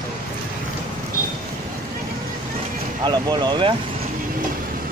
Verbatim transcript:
હાલો બોલો હવે